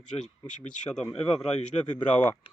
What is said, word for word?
że musi być świadomy. Ewa w raju źle wybrała